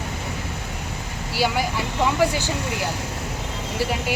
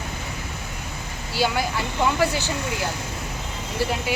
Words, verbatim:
ఈ అమ్మాయి and compensation కూడా ఇవ్వాలి. ఎందుకంటే